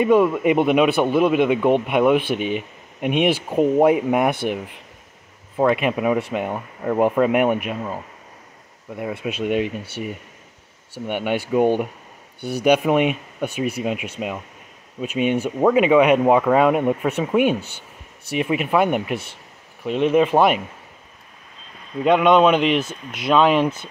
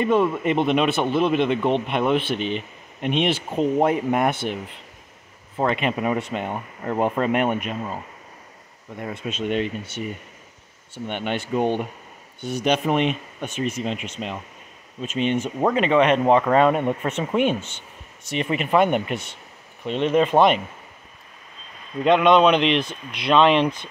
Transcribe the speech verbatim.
Able, able to notice a little bit of the gold pilosity, and he is quite massive for a Camponotus male, or well, for a male in general. But there, especially there, you can see some of that nice gold. This is definitely a Cerci Ventris male, which means we're going to go ahead and walk around and look for some queens. See if we can find them, because clearly they're flying. We got another one of these giant